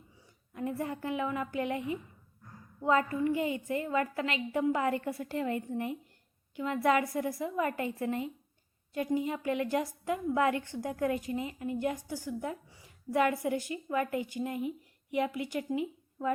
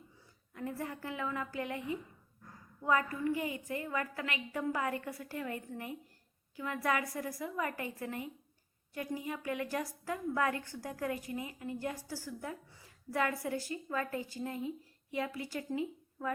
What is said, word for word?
आणि झाकण लावून आपल्याला ही वाटून घ्यायचं आहे. वाटताना एकदम बारीक असं ठेवायचं नाही किंवा जाडसर असं वाटायचं नाही. चटणी ही आपल्याला जास्त बारीकसुद्धा करायची नाही आणि जास्तसुद्धा जाडसर अशी वाटायची नाही. ही आपली चटणी